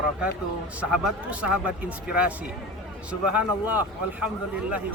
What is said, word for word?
Sahabatku, sahabat inspirasi. Subhanallah, walhamdulillah.